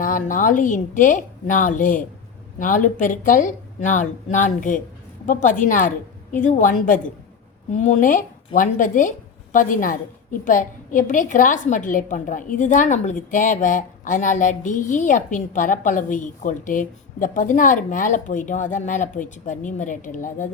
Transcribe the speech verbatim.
நாலு இன்ட்டு நாலு, நாலு பெருக்கல் நாலு நான்கு, அப்போ பதினாறு. இது ஒன்பது, மூணு ஒன்பது பதினாறு. இப்போ எப்படியே கிராஸ் மல்டிப்ளை பண்ணுறோம். இதுதான் நம்மளுக்கு தேவை. அதனால் டிஇஎஃப்பின் பரப்பளவு ஈக்குவல் டு இந்த பதினாறு மேலே போயிட்டோம், அதான் மேலே போயிடுச்சு பார் நியூமரேட்டரில். அதாவது